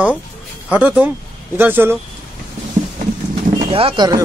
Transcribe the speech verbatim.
हटो तुम, इधर चलो। क्या कर रहे हो?